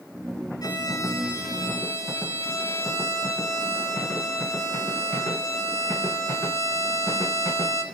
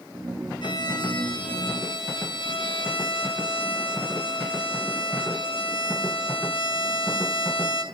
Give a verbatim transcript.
(no speech)